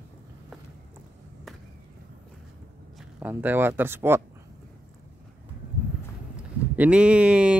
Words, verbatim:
Pantai Water Spot. Ini